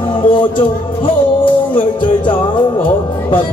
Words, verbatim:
mùa trùng hôn trời chào